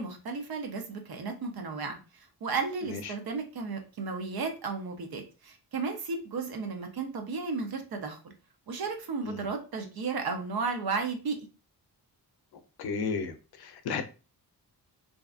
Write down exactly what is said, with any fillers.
مختلفة لجذب كائنات متنوعة، وقلل ماشي. استخدام الكيمو- الكيماويات أو مبيدات. كمان سيب جزء من المكان طبيعي من غير تدخل، وشارك في إمم، مبادرات تشجير أو نوع الوعي البيئي. أوكي. الح